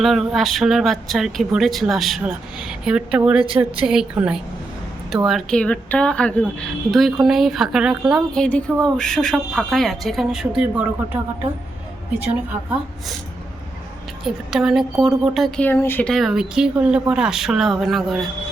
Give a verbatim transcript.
আরশোলার বাচ্চা আর কি ভরেছিল আরশোলা, এবারটা ভরেছে হচ্ছে এই কোনায়। তো আর কি এবারটা আগে দুই কোনায় ফাঁকা রাখলাম, এইদিকেও অবশ্য সব ফাঁকাই আছে, এখানে শুধু বড় কাটা কাটা পিছনে ফাঁকা। এবারটা মানে করবোটা কি আমি সেটাই ভাবি, কী করলে পরে আরশোলা হবে না ঘরে।